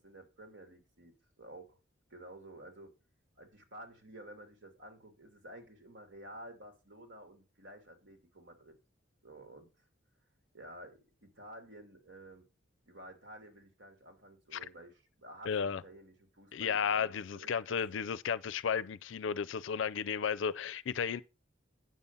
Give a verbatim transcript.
in der Premier League sieht. Auch genauso, also die spanische Liga, wenn man sich das anguckt, ist es eigentlich immer Real, Barcelona und vielleicht Atletico Madrid. So, und ja, Italien, äh, über Italien will ich gar nicht anfangen zu reden, weil ich hasse ja. italienischen Fußball. Ja, dieses ganze, dieses ganze Schwalbenkino, das ist unangenehm. Also Italien